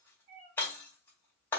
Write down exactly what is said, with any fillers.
(no speech)